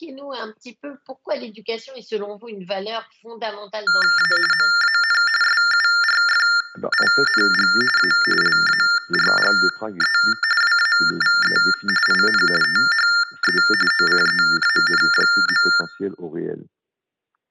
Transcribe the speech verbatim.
expliquez-nous un petit peu pourquoi l'éducation est selon vous une valeur fondamentale dans le judaïsme. Ben, en fait, l'idée, c'est que le Maharal de Prague explique que le, la définition même de la vie, c'est le fait de se réaliser, c'est-à-dire de passer du potentiel au réel.